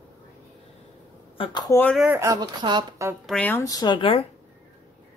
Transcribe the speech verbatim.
a quarter of a cup of brown sugar,